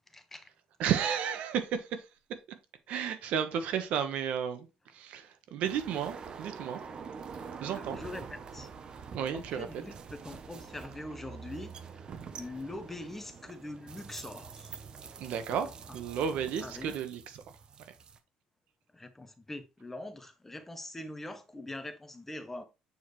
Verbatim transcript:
C'est à peu près ça, mais, euh, mais dites-moi, dites-moi, j'entends. Je répète. Oui, En tu quelle répètes. ville peut-on observer aujourd'hui l'obélisque de Luxor? D'accord. A. L'obélisque Paris. de Luxor. Ouais. Réponse B, Londres. Réponse C, New York. Ou bien réponse D, Rome.